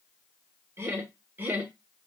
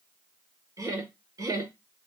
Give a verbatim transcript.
(no speech)